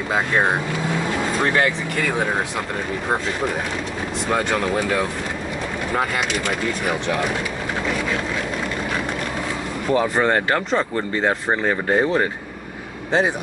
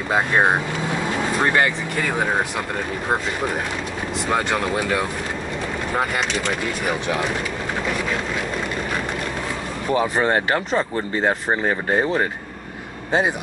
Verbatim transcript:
Back here, three bags of kitty litter or something would be perfect. Look at that smudge on the window. I'm not happy with my detail job. Pull out in front of that dump truck wouldn't be that friendly of a day, would it? That is